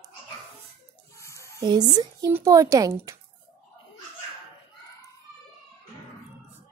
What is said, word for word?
is important.